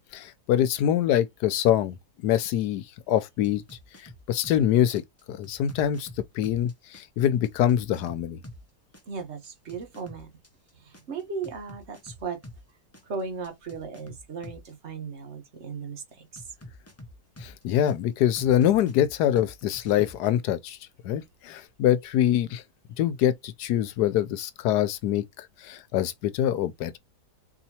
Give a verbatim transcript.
But it's more like a song, messy, offbeat, but still music. Uh, sometimes the pain even becomes the harmony. Yeah, that's beautiful, man. Maybe uh, that's what growing up really is, learning to find melody in the mistakes. Yeah, because uh, no one gets out of this life untouched, right? But we do get to choose whether the scars make us bitter or better.